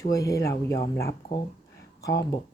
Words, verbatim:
ช่วยให้เรายอมรับข้อข้อบก